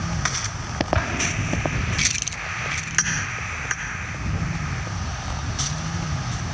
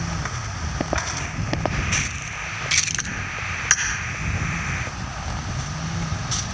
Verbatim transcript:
(no speech)